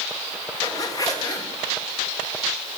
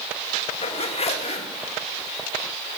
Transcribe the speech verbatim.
(no speech)